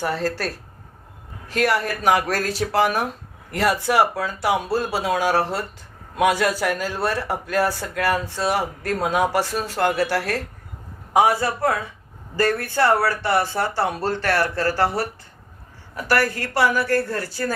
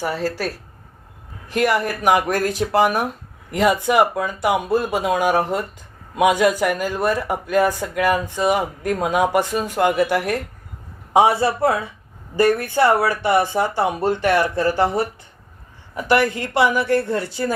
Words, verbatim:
आहे ते. ही आहेत नागवेलीची पानं. ह्याचं आपण तांबूल बनवणार आहोत. माझ्या चॅनलवर आपल्या सगळ्यांचं अगदी मनापासून स्वागत आहे. आज आपण देवीचा आवडता असा तांबूल तयार करत आहोत. आता ही पानं काही घरची नाही.